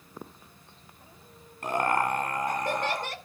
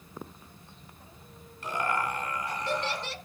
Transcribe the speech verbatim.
(no speech)